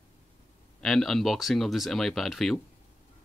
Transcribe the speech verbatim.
and unboxing of this M I pad for you.